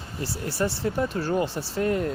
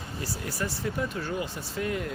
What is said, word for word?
Et, et ça se fait pas toujours, ça se fait...